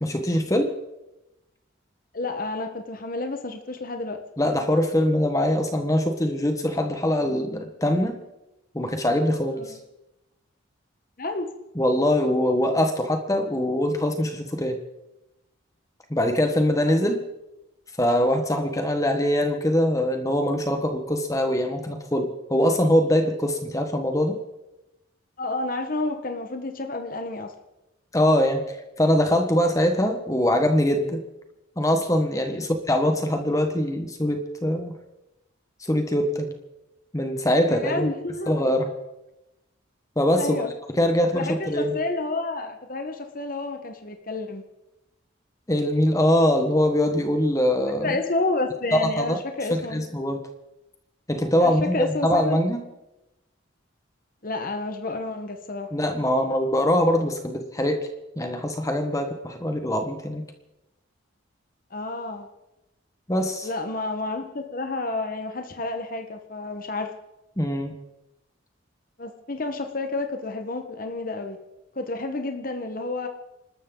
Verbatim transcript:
ما شفتيش الفيلم؟ لا انا كنت محملاه بس ما شفتوش لحد دلوقتي. لا ده حوار الفيلم ده معايا اصلا، ان انا شفت جوجوتسو لحد الحلقه الثامنه وما كانش عاجبني خالص. بجد؟ والله ووقفته حتى وقلت خلاص مش هشوفه تاني. بعد كده الفيلم ده نزل، فواحد صاحبي كان قال لي عليه يعني وكده، ان هو ملوش علاقه بالقصه قوي يعني، ممكن ادخله. هو اصلا هو بدايه القصه، انت عارفه الموضوع ده؟ اه اه انا عارفه ان هو كان المفروض يتشاف قبل الانمي اصلا. اه يعني، فانا دخلته بقى ساعتها وعجبني جدا. انا اصلا يعني صورتي على الواتس لحد دلوقتي صوره صوره يوتا، من ساعتها تقريبا بجد. لسه بغيرها. فبس وبعد ايوه كده رجعت كنت بقى بحب شفت الشخصيه الايه. اللي هو كنت بحب الشخصيه اللي هو ما كانش بيتكلم. الميل اه اللي هو بيقعد يقول فاكره آه، اسمه بس يعني السلطه انا مش ده، مش فاكره فاكر اسمه. اسمه برضه. لكن تبع انا مش فاكره المانجا، اسمه تبع صراحه. المانجا. لا انا مش بقرا مانجا الصراحه. لا ما هو انا بقراها برضه، بس كانت بتتحرق لي يعني، حصل حاجات بقى كانت محروقه لي بالعبيط هناك. اه بس. لا ما ما عرفتش الصراحه يعني، ما حدش حرق لي حاجه فمش عارفه. امم. بس في كام شخصيه كده كنت بحبهم في الانمي ده قوي. كنت بحب جدا اللي هو